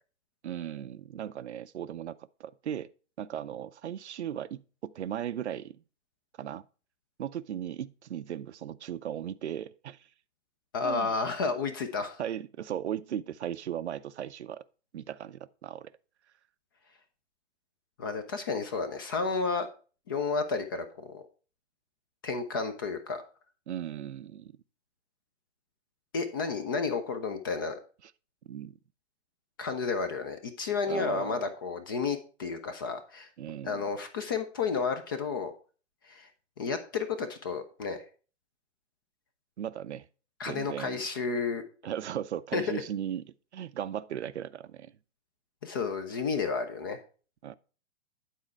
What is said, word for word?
うーん、なんかね、そうでもなかった。で、なんかあの、最終話一歩手前ぐらいかなの時に一気に全部その中間を見て、ああ、追いついた。最そう、追いついて最終話前と最終話見た感じだったな、俺。まあでも確かにそうだね。さんわ、よんわあたりからこう、転換というか、うーん。え、何、何が起こるのみたいなうん。感じではあるよね。いちわ、にわはまああ、だこう、地味っていうかさ、うん。あの、伏線っぽいのはあるけど、やってることはちょっとね、まだね、金の回全然、収、そうそう、回収しに頑張ってるだけだからね。そう、地味ではあるよね。うん